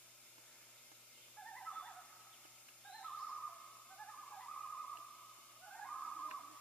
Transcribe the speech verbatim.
(no speech)